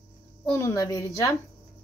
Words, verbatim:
Onunla vereceğim.